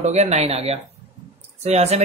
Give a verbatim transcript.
हो गया नाइन आ गया। सो so, यहाँ से